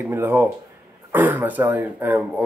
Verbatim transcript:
Take me to the hole. My Sally and